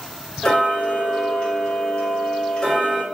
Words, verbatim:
(no speech)